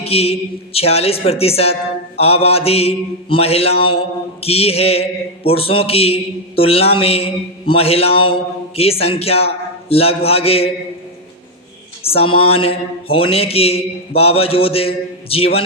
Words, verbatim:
की छियालीस प्रतिशत आबादी महिलाओं की है। पुरुषों की तुलना में महिलाओं की संख्या लगभग समान होने के बावजूद जीवन